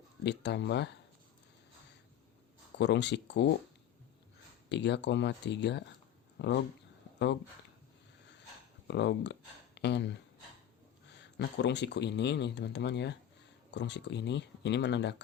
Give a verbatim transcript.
ditambah kurung siku tiga koma tiga log log log n. Nah, kurung siku ini nih teman-teman ya, kurung siku ini ini menandakan